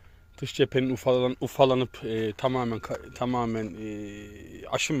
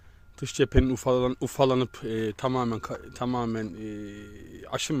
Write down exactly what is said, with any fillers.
dış cephenin ufalan, ufalanıp e, tamamen tamamen e, aşınmaması